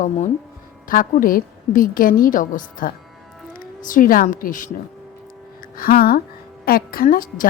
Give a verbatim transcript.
Common ঠাকুরের বিজ্ঞানীর অবস্থা। শ্রীরামকৃষ্ণ। হাঁ, একখানা